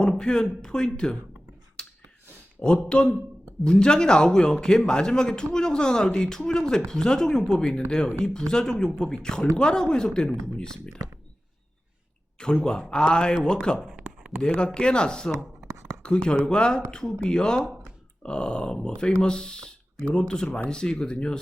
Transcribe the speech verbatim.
오늘 표현 포인트, 어떤 문장이 나오고요. 걔 마지막에 투부정사가 나올 때 이 투부정사의 부사적 용법이 있는데요. 이 부사적 용법이 결과라고 해석되는 부분이 있습니다. 결과. I woke up. 내가 깨났어. 그 결과 to be a 어, 뭐 famous 이런 뜻으로 많이 쓰이거든요.